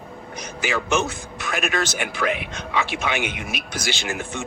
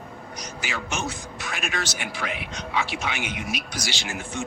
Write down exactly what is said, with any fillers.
They are both predators and prey, occupying a unique position in the food